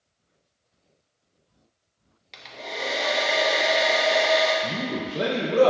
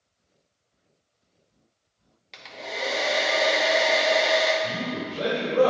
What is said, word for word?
You were plenty rough.